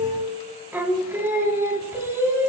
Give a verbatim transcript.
I'm good.